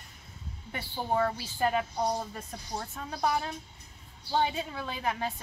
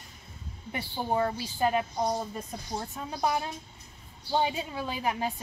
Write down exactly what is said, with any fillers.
before we set up all of the supports on the bottom. Well, I didn't relay that message